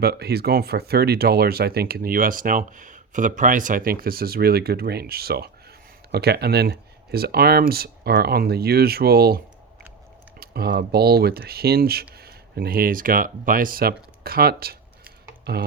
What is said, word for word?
but he's going for thirty dollars, I think, in the U S now. For the price, I think this is really good range. So, okay, and then his arms are on the usual uh, ball with the hinge, and he's got bicep cut.